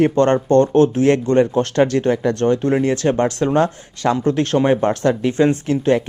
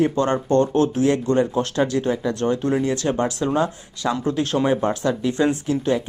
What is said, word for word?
পড়ার পর ও দুই এক গোলের কষ্টার্জিত একটা জয় তুলে নিয়েছে বার্সেলোনা। সাম্প্রতিক সময়ে বার্সার ডিফেন্স কিন্তু